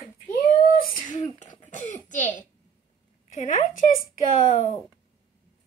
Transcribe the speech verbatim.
confused. Did. Can I just go